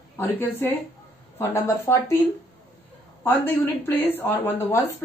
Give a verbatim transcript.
Or you can say for number fourteen, on the unit place or on the ones